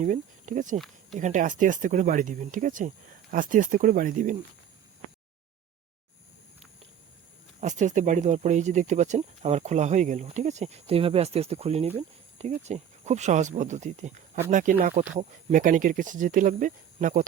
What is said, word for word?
নেবেন, ঠিক আছে। এখানটা আস্তে আস্তে করে বাড়ি দিবেন, ঠিক আছে, আস্তে আস্তে করে বাড়ি দিবেন। আস্তে আস্তে বাড়ি দেওয়ার পরে এই যে দেখতে পাচ্ছেন আমার খোলা হয়ে গেল, ঠিক আছে। তো এইভাবে আস্তে আস্তে খুলে নেবেন, ঠিক আছে। খুব সহজ পদ্ধতিতে, আপনাকে না কোথাও মেকানিকের কাছে যেতে লাগবে, না কোথাও